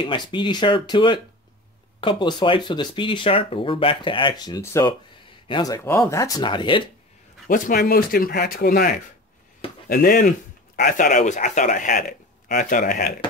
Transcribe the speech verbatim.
Take my Speedy Sharp to it. A couple of swipes with a Speedy Sharp, and we're back to action. So, and I was like, well, that's not it. What's my most impractical knife? And then I thought I was, I thought I had it. I thought I had it.